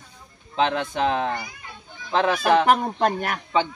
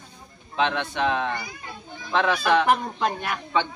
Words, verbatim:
para sa para sa pagpangumpanya pag